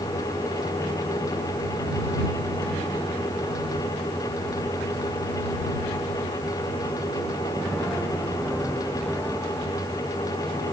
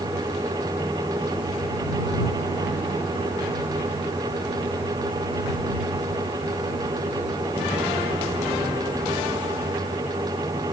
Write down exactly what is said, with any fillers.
(no speech)